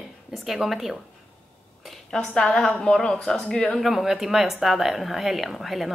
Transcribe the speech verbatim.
Nu ska jag gå med Theo. Jag städade här på morgonen också. Alltså gud, jag undrar hur många timmar jag städade den här helgen. Och helgen